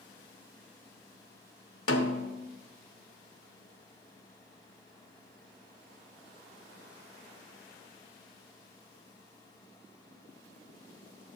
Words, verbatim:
(no speech)